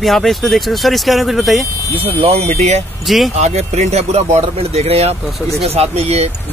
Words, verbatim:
यहाँ पे इस पे देख सकते हो सर, इसके बारे में कुछ बताइए। ये सर लॉन्ग मिडी है जी, आगे प्रिंट है पूरा, बॉर्डर प्रिंट देख रहे हैं आप, इसमें साथ में ये